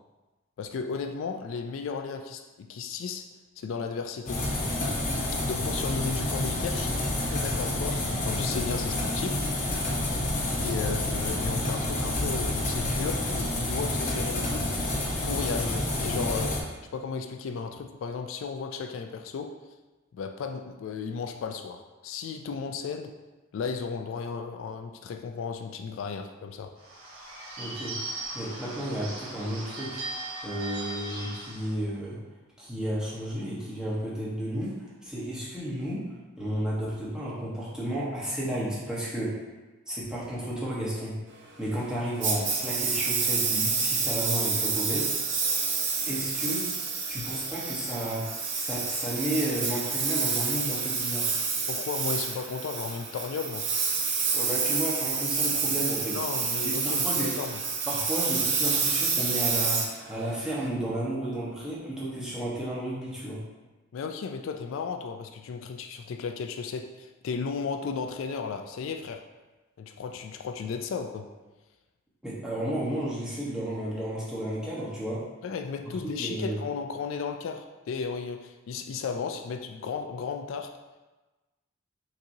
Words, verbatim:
Parce que honnêtement, les meilleurs liens qui, se- qui se tissent, c'est dans l'adversité. Donc moi, sur le support militaire, je suis tout à fait d'accord avec toi. En plus, c'est bien, c'est sportif. Et, euh, et on part un peu de sécure. On voit que c'est pour y arriver. Et genre, euh, je sais pas comment expliquer, mais un truc, par exemple, si on voit que chacun est perso, bah, pas de- euh, ils mangent pas le soir. Si tout le monde cède, là, ils auront le droit à un- à une petite récompense, une petite graille, un truc comme ça. Ok. Donc maintenant, il y a un autre truc euh, qui est, euh, qui a changé et qui vient peut-être de nous. C'est est-ce que nous, on n'adopte pas un comportement assez light? Parce que c'est pas contre toi, Gaston. Mais quand tu arrives en claquettes chaussettes, six à la main et toi bobette, est-ce que tu penses pas que ça, ça, ça met euh, l'entraînement dans un monde un peu bizarre? Pourquoi moi ils sont pas contents, genre une torgnole, moi? Ouais, bah, tu vois, c'est un peu ça le problème en fait. Non, mais C'est- ok, mais Parfois, je suis d'accord. mais- parfois, j'ai toute l'impression qu'on est à la, à la ferme ou dans l'amour et dans le pré plutôt que sur un terrain de rugby, tu vois. Mais ok, mais toi t'es marrant toi, parce que tu me critiques sur tes claquettes chaussettes, tes longs manteaux d'entraîneur là. Ça y est, frère. Et tu crois tu, tu crois tu dettes ça ou quoi? Mais alors moi, au moins, j'essaie de leur, de leur instaurer un cadre, tu vois. Frère, ils te mettent Un tous des truc, chiquettes quand euh, on, quand on est dans le car. Et, euh, ils ils- ils s'avancent, ils te mettent une grande, grande tarte.